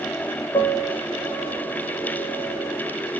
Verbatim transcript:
(no speech)